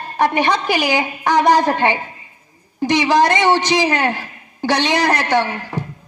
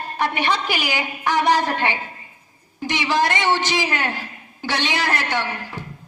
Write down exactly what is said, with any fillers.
अपने हक के लिए आवाज उठाए। दीवारें ऊंची हैं, गलियां हैं तंग,